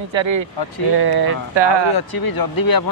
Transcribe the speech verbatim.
चारि अछि अछि भी जदी भी